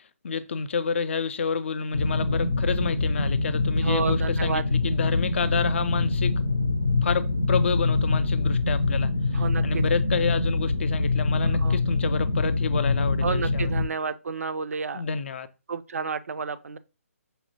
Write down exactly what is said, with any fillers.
म्हणजे तुमच्या बरं ह्या विषयावर बोलून म्हणजे मला बरं खरंच माहिती मिळाली, की आता तुम्ही जी एक हो, गोष्ट धन्यवाद. सांगितली, की धार्मिक आधार हा मानसिक फार प्रबळ बनवतो मानसिकदृष्ट्या आपल्याला हो, आणि नक्कीच. बऱ्याच काही अजून गोष्टी सांगितल्या. मला हो. नक्कीच तुमच्याबरोबर परतही बोलायला आवडेल हो, या नक्कीच. विषयावर. धन्यवाद. पुन्हा बोलूया. धन्यवाद. खूप छान वाटलं मला पण.